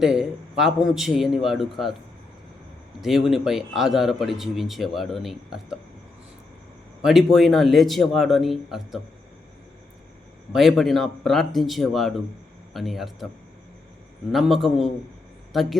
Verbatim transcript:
అంటే పాపము చేయని వాడు కాదు, దేవునిపై ఆధారపడి జీవించేవాడు అని అర్థం. పడిపోయినా లేచేవాడు అని అర్థం. భయపడినా ప్రార్థించేవాడు అని అర్థం. నమ్మకము తగ్గిన